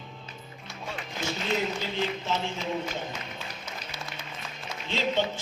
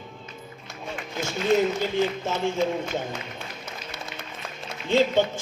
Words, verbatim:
इसलिए इनके लिए एक ताली जरूर चाहिए। ये